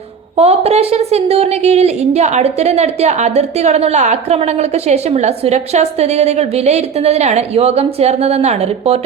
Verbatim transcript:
Operation സിന്ദൂറിന് കീഴിൽ India അടുത്തിടെ നടത്തിയ അതിർത്തി കടന്നുള്ള ആക്രമണങ്ങൾക്ക് ശേഷമുള്ള സുരക്ഷാ സ്ഥിതിഗതികൾ വിലയിരുത്തുന്നതിനാണ് യോഗം ചേർന്നതെന്നാണ് റിപ്പോർട്ട്.